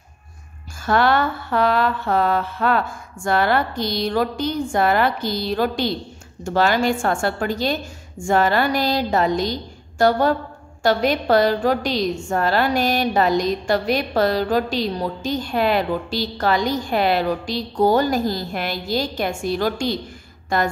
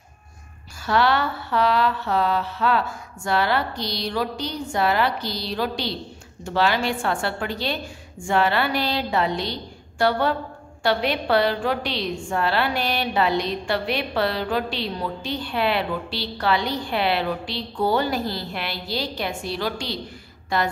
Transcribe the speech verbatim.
हा हा हा हा, ज़ारा की रोटी, ज़ारा की रोटी। दोबारा मेरे साथ साथ पढ़िए। ज़ारा ने डाली तवा तवे पर रोटी, ज़ारा ने डाली तवे पर रोटी। मोटी है रोटी, काली है रोटी, गोल नहीं है ये कैसी रोटी।